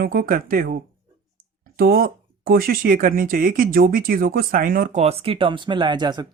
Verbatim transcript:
को करते हो तो कोशिश ये करनी चाहिए कि जो भी चीज़ों को साइन और कॉस की टर्म्स में लाया जा सकता